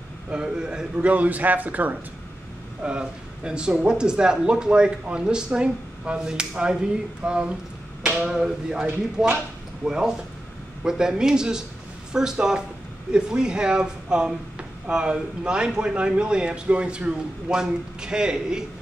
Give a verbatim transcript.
Uh, we're going to lose half the current. Uh, and so what does that look like on this thing, on the I V, um, uh, the I V plot? Well, what that means is, first off, if we have um, uh, nine point nine milliamps going through one K,